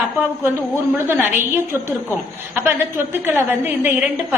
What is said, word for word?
அப்பாவுக்கு வந்து ஊர் முழுதும் நிறைய சொத்து இருக்கும். அப்ப அந்த சொத்துக்களை வந்து இந்த இரண்டு